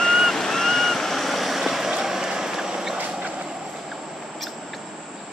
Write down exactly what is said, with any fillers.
(no speech)